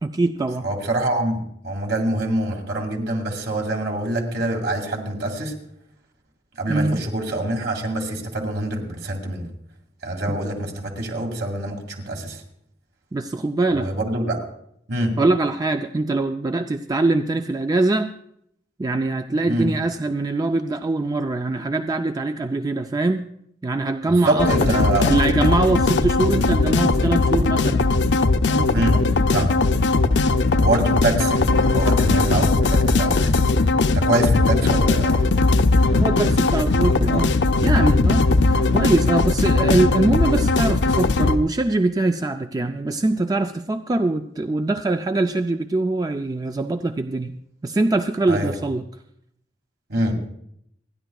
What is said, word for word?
اكيد طبعا. هو بصراحة هو هو مجال مهم ومحترم جدا، بس هو زي ما انا بقول لك كده بيبقى عايز حد متأسس قبل ما يخش امم. كورس او منحة عشان بس يستفاد مية بالمية منه. يعني زي ما بقول لك ما استفدتش قوي بسبب ان انا ما كنتش متأسس. بس خد بالك، وبرضه بقى. اقول لك امم. على حاجه، انت لو بدات تتعلم تاني في الاجازه يعني هتلاقي الدنيا امم. اسهل من اللي هو بيبدا اول مره، يعني حاجات دي عدت عليك قبل كده، فاهم؟ يعني هتجمع بالظبط انت. اصلا اللي هيجمعه هو في ست شهور انت هتجمعه في ثلاث شهور مثلا. امم. برضه التاكس انت كويس في التاكس ولا؟ هو الدرس بتاع البروجكت اه يعني اه كويس اه، بس ال- المهم بس تعرف تفكر، وشات جي بي تي هيساعدك يعني، بس انت تعرف تفكر وت... وتدخل الحاجه لشات جي بي تي وهو هي- هيظبط لك الدنيا، بس انت الفكره اللي ايوه. توصل لك. امم.